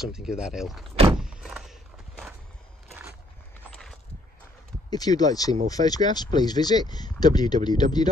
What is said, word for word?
something of that ilk. If you'd like to see more photographs, please visit w w w